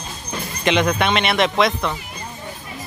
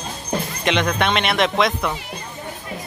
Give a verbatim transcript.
Que los están meneando de puesto.